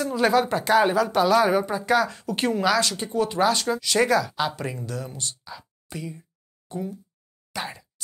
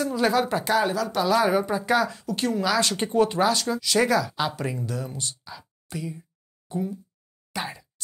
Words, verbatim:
sendo levado para cá, levado para lá, levado para cá, o que um acha, o que o outro acha. Chega, aprendamos a perguntar.